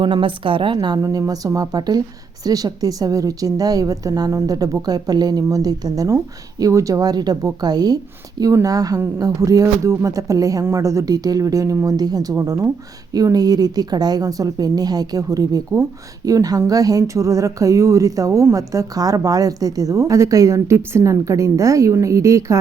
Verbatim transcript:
ನಮಸ್ಕಾರ, ನಾನು ನಿಮ್ಮ ಸುಮಾ ಪಾಟೀಲ್. ಶ್ರೀ ಶಕ್ತಿ ಸವಿ ರುಚಿಯಿಂದ ಇವತ್ತು ನಾನೊಂದು ಡಬ್ಬುಕಾಯಿ ಪಲ್ಯ ನಿಮ್ಮೊಂದಿಗೆ ತಂದನು. ಇವು ಜವಾರಿ ಡಬ್ಬುಕಾಯಿ. ಇವನ್ನ ಹಂಗೆ ಹುರಿಯೋದು ಮತ್ತು ಪಲ್ಯ ಹೆಂಗೆ ಮಾಡೋದು ಡೀಟೇಲ್ ವಿಡಿಯೋ ನಿಮ್ಮೊಂದಿಗೆ ಹಂಚ್ಕೊಂಡನು. ಇವನ್ನ ಈ ರೀತಿ ಕಡಾಯಿಗೆ ಒಂದು ಸ್ವಲ್ಪ ಎಣ್ಣೆ ಹಾಕಿ ಹುರಿಬೇಕು. ಇವನ್ನ ಹಂಗೆ ಹೆಂಚು ಹುರಿದ್ರೆ ಕೈಯೂ ಉರಿತಾವು ಮತ್ತು ಖಾರ ಭಾಳ ಇರ್ತೈತಿ. ಇದು ಅದಕ್ಕೆ ಇದೊಂದು ಟಿಪ್ಸ್ ನನ್ನ ಕಡೆಯಿಂದ. ಇವನ್ನ ಇಡೀ ಖಾರ